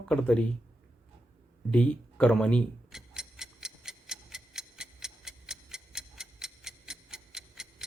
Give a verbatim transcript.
कर्तरी. डी कर्मणी.